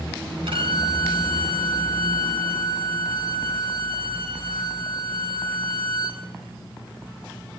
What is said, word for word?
(no speech)